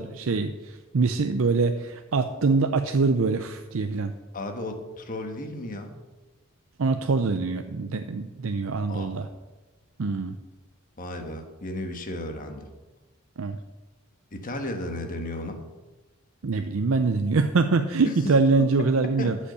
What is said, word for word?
şey misi böyle attığında açılır böyle diye bilen. Abi o troll değil mi ya? Ona tor da deniyor, de, deniyor Anadolu'da. Hmm. Vay be, yeni bir şey öğrendim. Evet. İtalya'da ne deniyor ona? Ne bileyim ben ne deniyor. İtalyanca o kadar bilmiyorum.